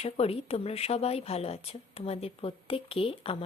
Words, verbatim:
আশা করি তোমরা সবাই ভালো আছো। তোমাদের প্রত্যেককে আমার